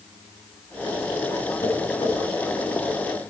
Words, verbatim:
(no speech)